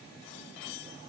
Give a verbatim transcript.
(no speech)